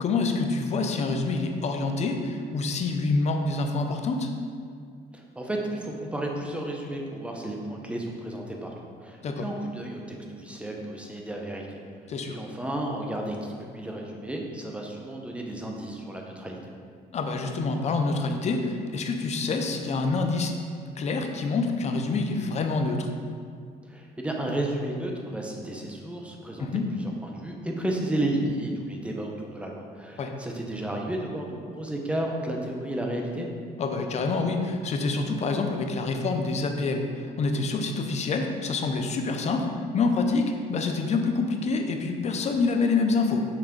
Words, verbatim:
Comment est-ce que tu vois si un résumé il est orienté ou s'il lui manque des infos importantes? En fait, il faut comparer plusieurs résumés pour voir si les points clés sont présentés partout. Et puis D'accord, un coup d'œil au texte officiel peut aussi aider à vérifier. c'est Puis sûr. enfin, regarder qui publie le résumé, ça va souvent donner des indices sur la neutralité. Ah bah justement, en parlant de neutralité, est-ce que tu sais s'il y a un indice clair qui montre qu'un résumé il est vraiment neutre? Eh bien, un résumé neutre va citer ses sources, présenter Mhm. plusieurs points de vue et préciser les limites ou les débats autour de la loi. Ouais. Ça t'est déjà arrivé de voir de gros écarts entre la théorie et la réalité? Ah bah carrément oui. C'était surtout par exemple avec la réforme des A P M. On était sur le site officiel, ça semblait super simple, mais en pratique, bah, c'était bien plus compliqué et puis personne n'y avait les mêmes infos.